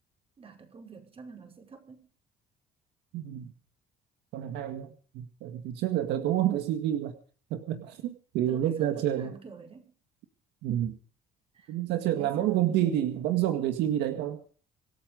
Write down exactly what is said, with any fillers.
đạt được công việc chắc là nó sẽ thấp đấy. Ừ. Còn là hay đấy. Bởi vì từ trước giờ tớ cũng có cái xê vê mà. Thì lúc ra trường kiểu đấy đấy. Ừ. Lúc ra trường làm mỗi công ty thì vẫn dùng cái xê vê đấy thôi.